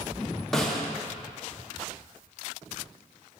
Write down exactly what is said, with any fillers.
(no speech)